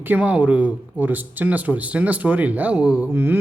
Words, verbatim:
முக்கியமாக ஒரு ஒரு சின்ன ஸ்டோரி சின்ன ஸ்டோரி இல்லை